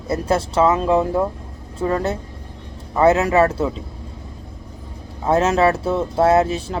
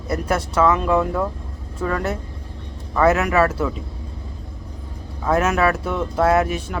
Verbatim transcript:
ఎంత స్ట్రాంగ్గా ఉందో చూడండి. ఐరన్ రాడ్ తోటి ఐరన్ రాడ్తో తయారు చేసిన